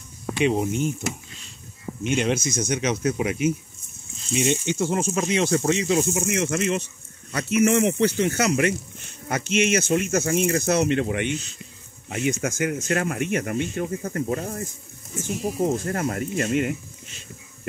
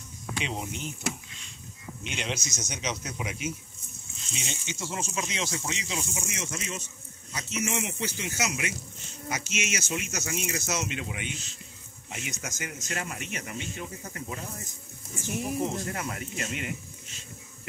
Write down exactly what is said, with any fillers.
Qué bonito. Mire, a ver si se acerca usted por aquí. Mire, estos son los supernidos, el proyecto de los supernidos, amigos. Aquí no hemos puesto enjambre. Aquí ellas solitas han ingresado, mire por ahí. Ahí está cera amarilla también, creo que esta temporada es, es un poco cera amarilla, mire.